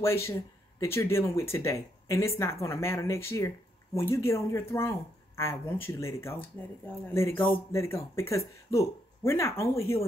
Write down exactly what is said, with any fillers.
situation that you're dealing with today, and it's not going to matter next year. When you get on your throne, I want you to let it go. Let it go. Let it go. Let it go. Because look, we're not only healing